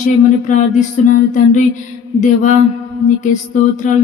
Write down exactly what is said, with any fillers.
చేయమని ప్రార్థిస్తున్నాను తండ్రి. దేవా నీకే స్తోత్రాలు.